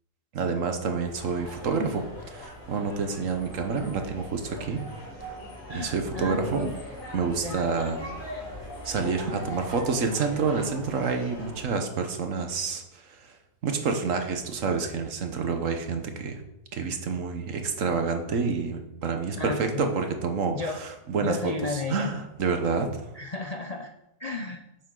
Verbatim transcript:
Además también soy fotógrafo. Bueno, no te he enseñado mi cámara, la tengo justo aquí. Y soy fotógrafo. Me gusta salir a tomar fotos y el centro, en el centro hay muchas personas, muchos personajes. Tú sabes que en el centro luego hay gente que, que viste muy extravagante y para mí es Ah, perfecto porque tomo yo, yo buenas soy una fotos. de ellas. ¿De verdad?